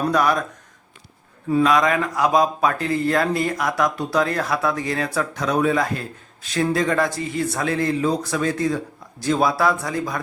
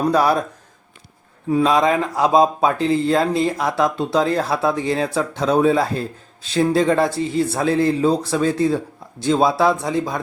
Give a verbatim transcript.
आमदार नारायण आबा पाटील यांनी आता तुतारी हातात घेण्याचं ठरवलेलं आहे। शिंदेगडाची ही झालेली लोकसभेतील जी वाताहत झाली भारतीय